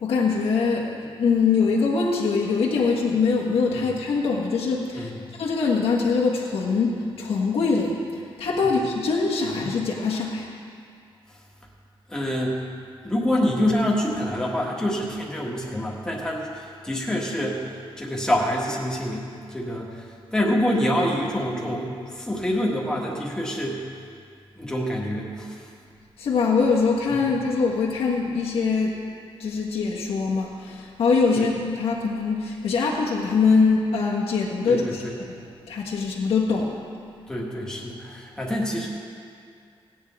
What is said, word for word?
我感觉，嗯，有一个问题，有一有一点我一直没有没有太看懂，就是嗯。这个这个你刚才提到这个纯纯桂林，它到底是真傻还是假傻呀？嗯，如果你就是按照剧本来的话，它就是天真无邪嘛，但它的确是这个小孩子心性，这个，但如果你要以一种这种腹黑论的话，它的确是一种感觉。是吧？我有时候看，就是我会看一些就是解说嘛，然后有些他可能有些 U P 主他们嗯解读的就是他其实什么都懂。对对是，啊，但其实